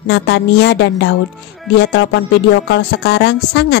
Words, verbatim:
Natania dan Daud. Dia telepon video call sekarang sangat